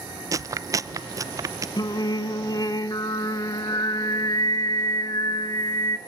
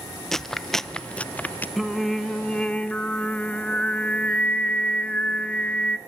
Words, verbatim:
(no speech)